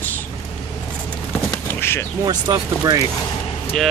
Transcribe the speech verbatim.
Oh shit. More stuff to break. Yeah.